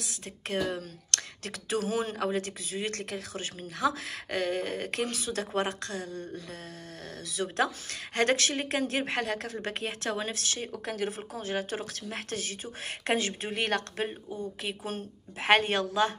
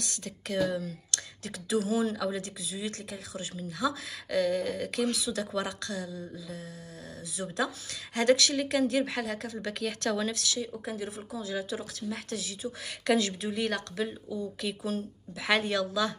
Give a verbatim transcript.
ديك ديك الدهون اولا ديك الزيوت اللي كيخرج منها كيمسوا داك ورق الزبده. هذاك الشيء اللي كندير بحال هكا في الباكيه حتى هو نفس الشيء، وكنديرو في الكونجيلاتور وقت ما احتاجيتو كنجبدو ليله قبل وكيكون بحال يلاه